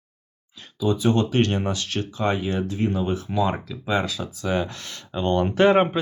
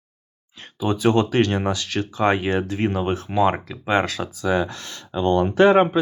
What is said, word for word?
То цього тижня нас чекає дві нових марки. Перша – це волонтерам